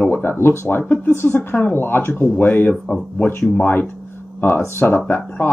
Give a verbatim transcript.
know what that looks like, but this is a kind of logical way of, of what you might uh, set up that process.